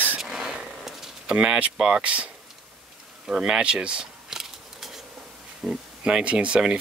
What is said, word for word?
a matchbox or matches from nineteen seventy-five.